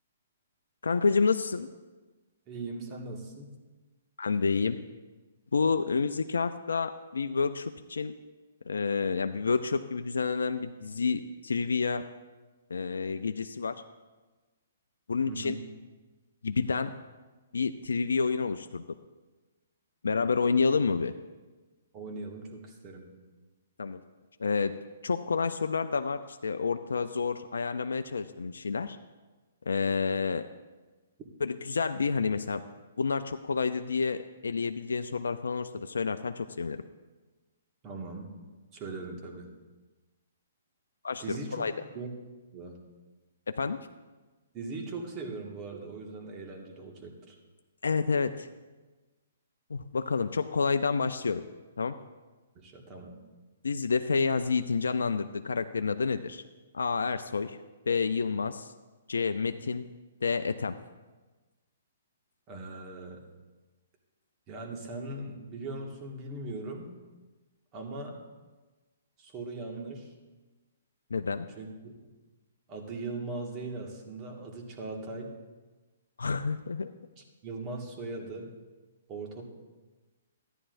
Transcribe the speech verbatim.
Kankacığım nasılsın? İyiyim, sen nasılsın? Ben de iyiyim. Bu önümüzdeki hafta bir workshop için e, yani bir workshop gibi düzenlenen bir dizi trivia e, gecesi var. Bunun Hı hı. için Gibi'den bir trivia oyunu oluşturdum. Beraber oynayalım mı bir? Oynayalım, çok isterim. Tamam. E, çok kolay sorular da var. İşte orta, zor ayarlamaya çalıştım bir şeyler. E, Böyle güzel bir hani mesela bunlar çok kolaydı diye eleyebileceğin sorular falan olursa da söylersen çok sevinirim. Tamam. Söylerim tabii. Başlıyorum. Diziyi çok Kolaydı. seviyorum da. Efendim? Diziyi çok seviyorum bu arada. O yüzden de eğlenceli olacaktır. Evet, evet. Oh, bakalım çok kolaydan başlıyorum. Tamam. Yaşa, tamam. Dizide Feyyaz Yiğit'in canlandırdığı karakterin adı nedir? A. Ersoy, B. Yılmaz, C. Metin, D. Ethem. Ee, yani sen biliyor musun bilmiyorum. Ama soru yanlış. Neden? Çünkü adı Yılmaz değil aslında. Adı Çağatay. Yılmaz soyadı. Orta